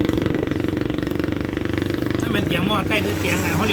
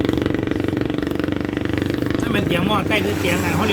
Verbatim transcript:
ถ้ามันเตียงหม้อใต้หรือเตียงอะไรเขา